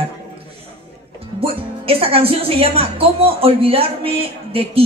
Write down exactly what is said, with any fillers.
Esta canción se llama ¿Cómo olvidarme de ti?